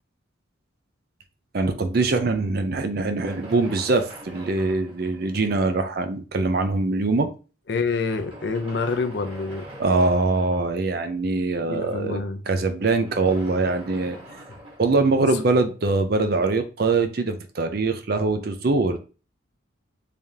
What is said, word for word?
يعني قديش احنا ن- ن- ن- نحبهم بزاف اللي اللي جينا راح نتكلم عنهم اليوم. ايه ايه المغرب ولا ايه؟ آه يعني إيه آه العنوان؟ كازابلانكا والله يعني. والله المغرب بلد بلد عريق جدا في التاريخ، له جذور